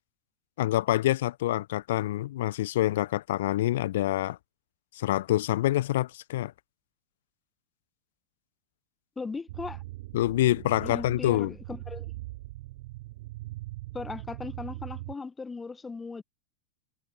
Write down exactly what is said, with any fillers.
Anggap aja satu angkatan mahasiswa yang Kakak tanganin ada seratus sampai nggak seratus Kak? Lebih, Kak. Lebih per angkatan tuh. Hampir kemarin per angkatan karena kan aku hampir ngurus semua